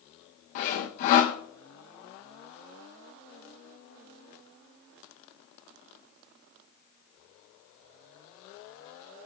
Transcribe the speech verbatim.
(no speech)